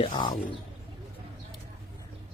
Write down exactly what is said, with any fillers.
Au.